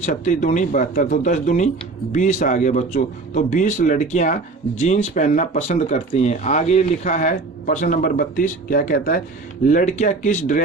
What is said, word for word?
छत्तीस दूनी बहत्तर, तो दस दूनी बीस आ गए बच्चों। तो बीस लड़कियां जीन्स पहनना पसंद करती हैं। आगे लिखा है प्रश्न नंबर बत्तीस, क्या कहता है, लड़कियां किस ड्रेस